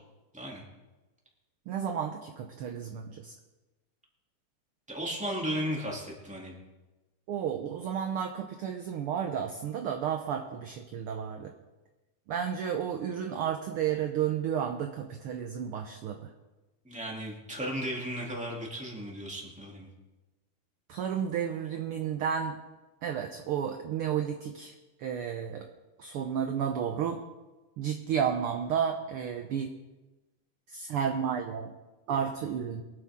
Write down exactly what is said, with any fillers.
Aynen. Ne zamandı ki kapitalizm öncesi? Ya Osmanlı dönemini kastettim hani. O, o zamanlar kapitalizm vardı aslında da daha farklı bir şekilde vardı. Bence o ürün artı değere döndüğü anda kapitalizm başladı. Yani tarım devrimine kadar götürür mü diyorsun öyle mi? Tarım devriminden evet o Neolitik e, sonlarına doğru ciddi anlamda e, bir sermaye artı ürün